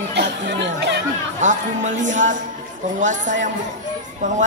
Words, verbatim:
Hatinya. Aku melihat penguasa yang penguasa